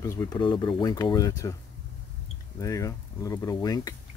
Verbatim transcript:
Because we put a little bit of wink over there too. There you go, a little bit of wink.